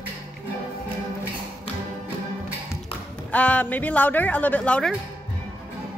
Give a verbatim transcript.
Uh, maybe louder, a little bit louder.